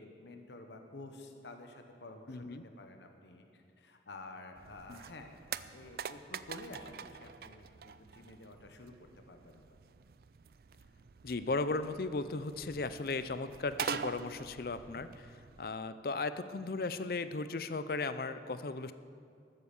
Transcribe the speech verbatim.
Mentor বা coach তাদের সাথে পরামর্শ হুম, হুম। নিতে পারেন আপনি। আর আ হ্যাঁ, এ এগুলো করলে আশা করছি আপনি কিন্তু জিমে যাওয়াটা শুরু করতে পারবেন। জি, বরাবরের মতোই বলতে হচ্ছে যে আসলে চমৎকার কিছু পরামর্শ ছিল আপনার। আ তো এতক্ষণ ধরে আসলে ধৈর্য সহকারে আমার কথাগুলো